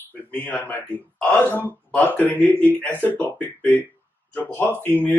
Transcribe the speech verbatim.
with me and my team. आज हम बात करेंगे एक ऐसे टॉपिक पे जो बहुत फीमेल